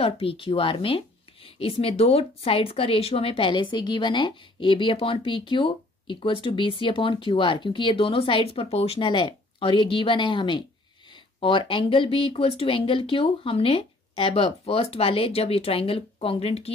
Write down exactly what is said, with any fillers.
और P Q R में। इसमें दो साइड्स का रेशियो हमें पहले से गिवन है, A B upon P Q equals to B C upon Q R, क्योंकि ये दोनों साइड्स प्रोपोर्शनल है और ये गिवन है हमें। और angle B equals to angle Q हमने एबव फर्स्ट वाले जब ये ट्राइंगल कॉन्ग्रुएंट की